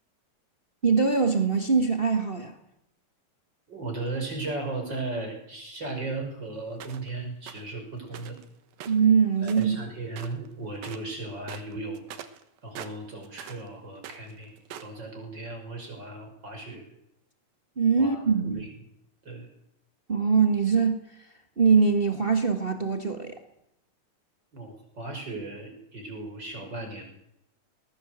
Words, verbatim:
你都有什么兴趣爱好呀？我的兴趣爱好在夏天和冬天其实是不同的。嗯，在夏你天我就喜欢游泳，然后走 trail 和 camping，然后在冬天我喜欢滑雪、滑嗯，滑冰。对，哦，你是你你你滑雪滑多久了呀？我滑雪也就小半年。